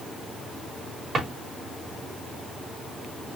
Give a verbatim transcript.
(no speech)